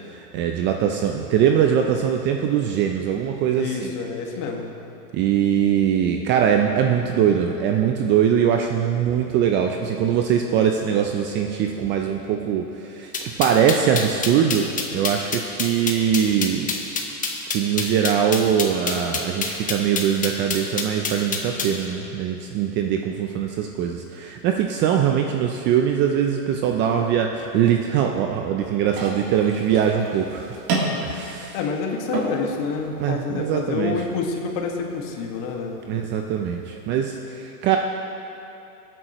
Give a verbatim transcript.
É, dilatação. Teremos a dilatação do tempo dos gêmeos, alguma coisa assim. Isso, é esse mesmo. E, cara, é, é muito doido. É muito doido e eu acho muito legal. Tipo assim, quando você explora esse negócio do científico mais um pouco que parece absurdo, eu acho que, que no geral a, a gente fica meio doido da cabeça, mas vale muito a pena, né? A gente entender como funcionam essas coisas. Na ficção, realmente, nos filmes, às vezes o pessoal dá uma viagem. Literal... Oh, engraçado, literalmente viaja um pouco. É, mas na ficção é isso, né? É, exatamente. O impossível parece ser possível, né? Exatamente. Mas, cara.